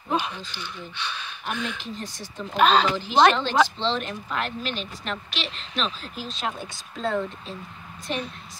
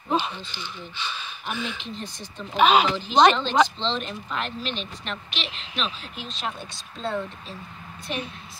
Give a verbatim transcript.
I'm making his system overload. He what? shall what? explode in five minutes. Now get no. He shall explode in ten